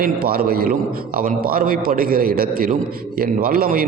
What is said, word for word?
பார்வையிலும் அவன் பார்வைப்படுகிற இடத்திலும் என் வல்லமையின்